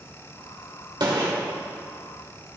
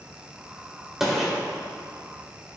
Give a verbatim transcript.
(no speech)